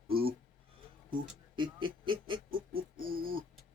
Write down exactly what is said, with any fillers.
Ooh. Ooh. Ooh.